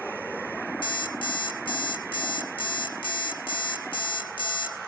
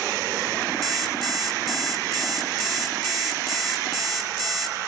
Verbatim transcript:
(no speech)